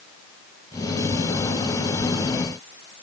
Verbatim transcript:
(no speech)